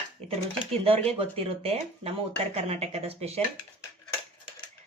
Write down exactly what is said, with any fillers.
ಇದ್ರ ರುಚಿ ತಿಂದವ್ರಿಗೆ ಗೊತ್ತಿರುತ್ತೆ. ನಮ್ಮ ಉತ್ತರ ಕರ್ನಾಟಕದ ಸ್ಪೆಷಲ್.